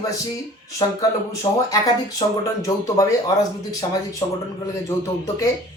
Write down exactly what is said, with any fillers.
আদিবাসী সংখ্যালঘু সহ একাধিক সংগঠন যৌথভাবে অরাজনৈতিক সামাজিক সংগঠনগুলোকে যৌথ উদ্যোগে